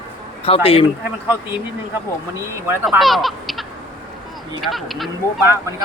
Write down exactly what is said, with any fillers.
เข้าธีมให้มันเข้าธีมนิดนึงครับผมวันนี้วันรัฐบาลออกนี่ครับผมมุ้งบ้าวันนี้